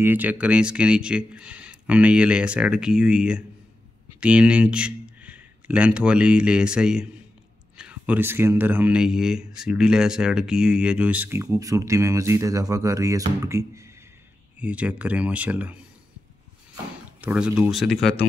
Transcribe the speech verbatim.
ये चेक करें, इसके नीचे हमने ये लेस ऐड की हुई है, तीन इंच लेंथ वाली लेस है ये, और इसके अंदर हमने ये सीढ़ी लेस ऐड की हुई है जो इसकी खूबसूरती में मज़ीद इजाफा कर रही है सूट की। ये चेक करें माशाल्लाह। थोड़ा सा दूर से दिखाता हूँ।